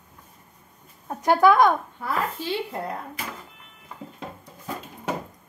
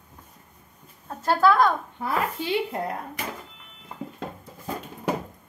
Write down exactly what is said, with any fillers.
अच्छा था? हाँ ठीक है।